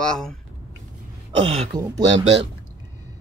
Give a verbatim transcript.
Abajo, oh, como pueden ver,